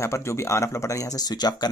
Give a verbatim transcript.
यहाँ पर जो भी ऑन ऑफ वाला बटन यहाँ से स्विच ऑफ करना